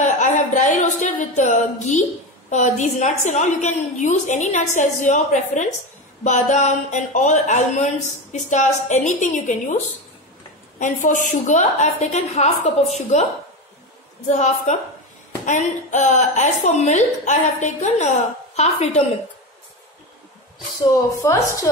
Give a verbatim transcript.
I have dry roasted with uh, ghee uh, these nuts and all. You can use any nuts as your preference. Badam and all almonds, pistas, anything you can use. And for sugar, I have taken half cup of sugar. It's a half cup. And uh, as for milk, I have taken uh, half liter milk. So first. Uh,